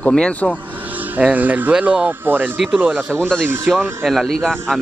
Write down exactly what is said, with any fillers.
Comienzo en el duelo por el título de la segunda división en la Liga Americana.